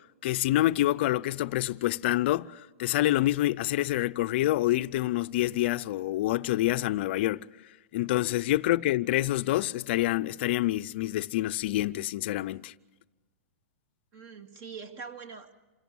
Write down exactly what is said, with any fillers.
que si no me equivoco a lo que estoy presupuestando, te sale lo mismo hacer ese recorrido o irte unos diez días o u ocho días a Nueva York. Entonces yo creo que entre esos dos estarían, estarían mis, mis destinos siguientes, sinceramente. Mm, sí, está bueno.